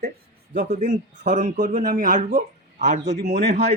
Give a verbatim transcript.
যতদিন স্মরণ করবেন আমি আসবো। আর যদি মনে হয়